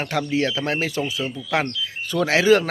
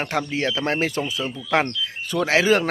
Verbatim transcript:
ทำดีทำไมไม่ส่งเสริมปลูกปั้นส่วนไอ้เรื่อง